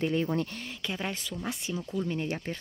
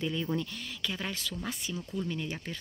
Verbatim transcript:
Telegoni, che avrà il suo massimo culmine di apertura